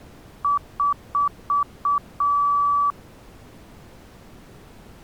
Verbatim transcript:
(no speech)